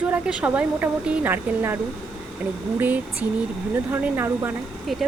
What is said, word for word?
পুজোর আগে সবাই মোটামুটি নারকেল নাড়ু মানে গুড়ের চিনির বিভিন্ন ধরনের নাড়ু বানায়, তো এটা